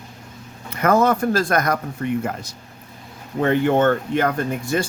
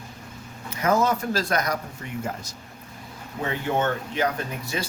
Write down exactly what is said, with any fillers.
How often does that happen for you guys? Where you're, you have an existing